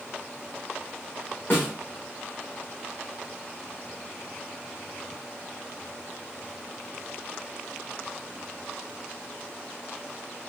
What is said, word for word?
(no speech)